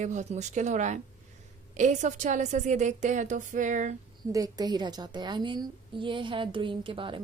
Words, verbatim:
बहुत मुश्किल हो रहा है। एस ऑफ चैलेसेस ये देखते हैं तो फिर देखते ही रह जाते हैं। आई मीन ये है ड्रीम के बारे में।